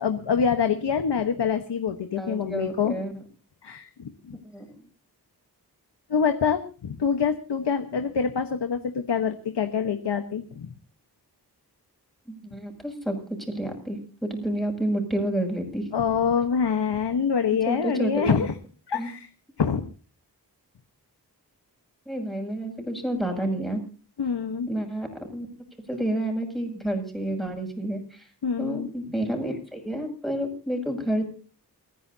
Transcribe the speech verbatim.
अब अब याद आ रही कि यार मैं भी पहले ऐसे ही बोलती थी अपनी ओके मम्मी को। ओके। तू बता, तू क्या तू क्या अगर तेरे पास होता था फिर तू क्या करती, क्या क्या लेके आती? मैं तो सब कुछ ले आती, पूरी दुनिया अपनी मुट्ठी में कर लेती। ओ मैन, बढ़िया है छोटे बढ़िया छोटे है। काम। नहीं भाई, मैं ऐसे कुछ ना ज्यादा नहीं है। हम्म। मैं मतलब जैसे देना है ना कि घर चाहिए गाड़ी चाहिए, तो हम्म। मेरा भी सही है, पर मेरे को घर